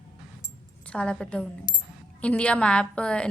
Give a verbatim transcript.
చాలా పెద్దగా ఉన్నాయి. India map